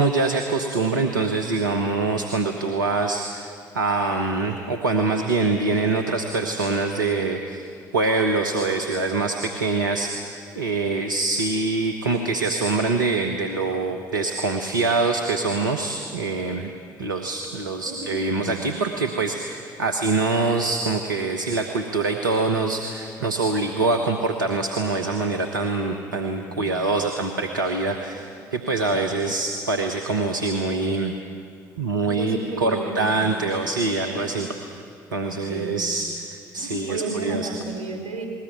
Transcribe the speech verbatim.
ya se acostumbra, entonces digamos cuando tú vas a, o cuando más bien vienen otras personas de pueblos o de ciudades más pequeñas, eh, sí como que se asombran de, de lo desconfiados que somos eh, los, los que vivimos aquí, porque pues así nos, como que si la cultura y todo nos, nos obligó a comportarnos como de esa manera tan, tan cuidadosa, tan precavida, que pues a veces parece como si muy, muy cortante o sí, algo así. Entonces, sí, es curioso.